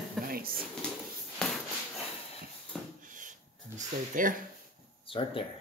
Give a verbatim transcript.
Nice. Start there. Start there.